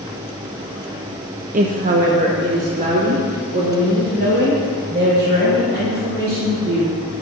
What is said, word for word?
If, however, it is cloudy or wind blowing, there is rarely any formation due.